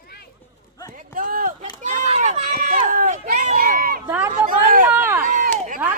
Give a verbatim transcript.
एक दो, एक दो, धार दो भैया।